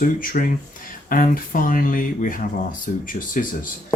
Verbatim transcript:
suturing, and finally we have our suture scissors.